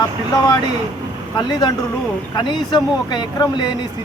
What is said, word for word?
ఆ పిల్లవాడి తల్లిదండ్రులు కనీసము ఒక ఎకరం లేని